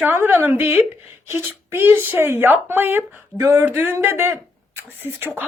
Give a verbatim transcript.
Yağmur Hanım deyip hiçbir şey yapmayıp gördüğünde de siz çok